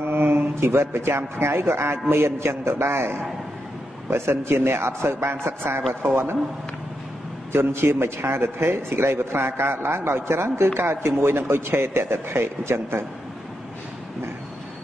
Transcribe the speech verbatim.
chỉ vật phải chăm ngày có ai miền chân tự đài và sân chiên này ở sơ ban sắc xa và thua lắm chôn chiêm mà cha được thế thì đây vật ra cả láng đòi chán cứ cao chỉ mùi năng ôi chê tệ tệ thế chân tự